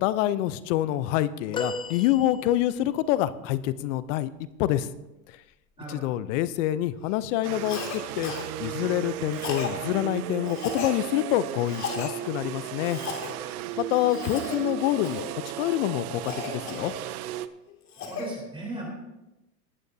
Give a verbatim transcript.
互いの主張の背景や理由を共有することが解決の第一歩です。一度冷静に話し合いの場を作って、譲れる点と譲らない点を言葉にすると合意しやすくなりますね。また共通のゴールに立ち返るのも効果的ですよ。そうですね。